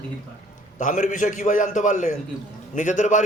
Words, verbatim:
ধামের বিষয় কিভাবে জানতে পারলেন? নিজেদের বাড়ি